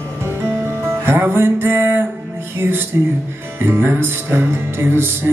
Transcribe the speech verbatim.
I went down to Houston and I stopped in San